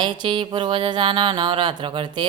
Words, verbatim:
याची पूर्वजांना नवरात्र करते